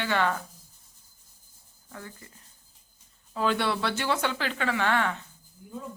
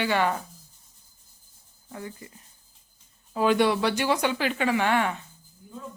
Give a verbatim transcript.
ಈಗ ಅದಕ್ಕೆ ಅವ್ರದ್ದು ಬಜ್ಜಿಗೆ ಒಂದು ಸ್ವಲ್ಪ ಇಟ್ಕೊಳ್ಳೋಣ.